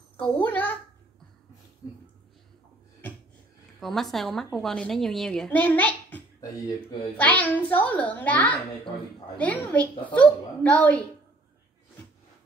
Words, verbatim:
Cũ nữa. Con massage con mắt của con đi nó nhiều nhiều vậy. Nên đấy. Tại vì phải ăn số lượng đó. Đến việc suốt đời.